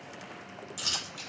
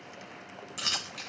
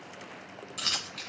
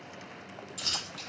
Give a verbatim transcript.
(no speech)